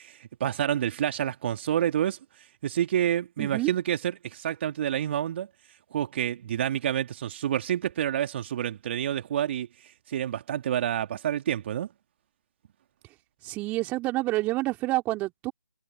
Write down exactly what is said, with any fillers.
Pasaron del Flash a las consolas y todo eso. Así que me Ujú. imagino que va a ser exactamente de la misma onda. Juegos que dinámicamente son súper simples, pero a la vez son súper entretenidos de jugar y sirven bastante para pasar el tiempo, ¿no? Sí, exacto, no, pero yo me refiero a cuando tú